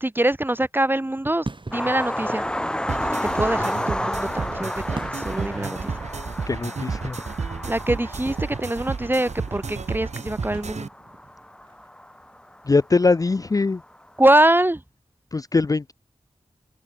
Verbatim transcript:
Si quieres que no se acabe el mundo, dime la noticia. Te puedo dejar en tu mundo tan feo que tienes. Solo dime la noticia. ¿Qué noticia? La que dijiste que tenías una noticia de que por qué creías que se iba a acabar el mundo. Ya te la dije. ¿Cuál? Pues que el veinte